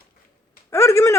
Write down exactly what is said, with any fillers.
Örgümün